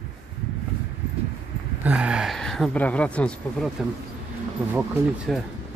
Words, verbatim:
Ech, dobra, wracam z powrotem w okolice